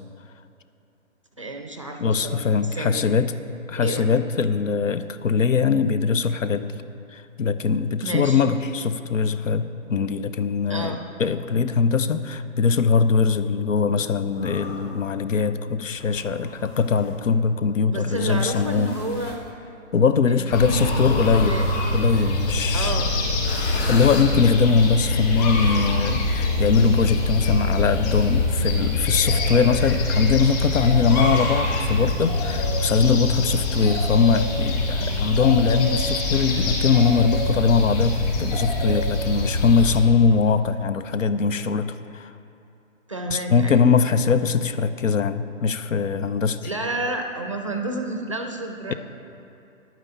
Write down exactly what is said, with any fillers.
آآ مش عارفة بُص بصراحة أفهّمِك، بس حاسبات إيه قُل لي. حاسبات ال ككُلّية يعني بيدرسوا الحاجات دي، لكن بيدرسوا ماشي. برمجة softwares وحاجات من دي، لكن آه. ك كُلّية هندسة بيدرسوا الhardwares اللي جوّه مثلًا المعالجات، كروت الشاشة، الح القطع اللي بتكون جوّه الكمبيوتر بس اللي إزاي أعرفه إن بيصمموها، هو وبرضه بيدرسوا حاجات software قليل، قليل مش آه. اللي هو يمكن يخدمهم بس في إنهم ي يعملوا project مثلًا على قدّهم في ال في الsoftware مثلًا عندنا مثلًا قطعة مجمّعة على بعض في بوردة بس عايزين نربطها بsoftware فهُم ي عندهم العلم بالsoftware يمكنهم إن هُم يربطوا القطعة دي مع بعضيها ب بsoftware لكن مش هُم يصمموا مواقع يعني والحاجات دي مش شغلتهم. بس فاهماك ممكن أيوه. هُم في حاسبات بس أنتِ مش مركّزة يعني، مش في لا، هندسة. لا، لا، لأ، هُم في هندسة لا مش للدرجة.